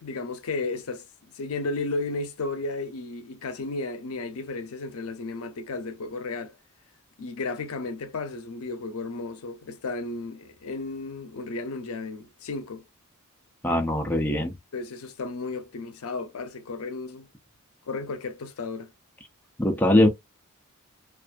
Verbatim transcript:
digamos que estás siguiendo el hilo de una historia y, y casi ni hay, ni hay diferencias entre las cinemáticas del juego real. Y gráficamente, parce, es un videojuego hermoso. Está en, en Unreal Engine cinco. Ah, no, re bien. Entonces eso está muy optimizado, parce. Corren, corren cualquier tostadora. Brutal,